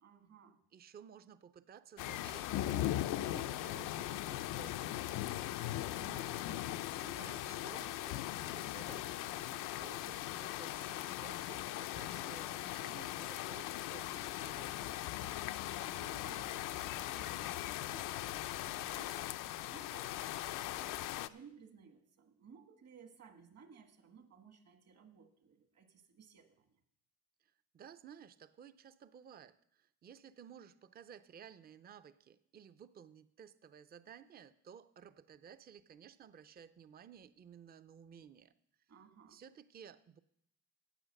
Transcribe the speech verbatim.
Ага. Еще можно попытаться не признается. Могут ли сами знания все равно помочь найти работу или пройти собеседование? Да, знаешь, такое часто бывает. Если ты можешь показать реальные навыки или выполнить тестовое задание, то работодатели, конечно, обращают внимание именно на умения. Ага. Все-таки